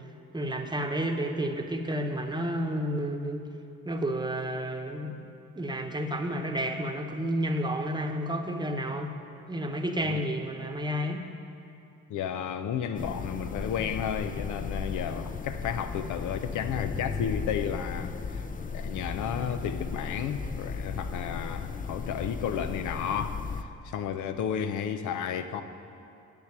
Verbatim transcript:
làm sao để để tìm được cái kênh mà nó nó vừa làm sản phẩm mà nó đẹp mà nó cũng nhanh gọn đó ta, không có cái kênh nào không? Như là mấy cái trang gì mà làm a i á. Giờ muốn nhanh gọn là mình phải quen thôi, cho nên giờ cách phải học từ từ thôi. Chắc chắn là ChatGPT là nhờ nó tìm kịch bản hoặc là hỗ trợ với câu lệnh này nọ, xong rồi tôi hay xài con